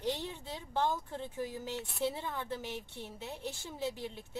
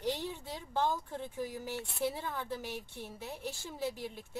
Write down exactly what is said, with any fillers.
Eğirdir Balkırı Köyü Senirardı mevkiinde eşimle birlikte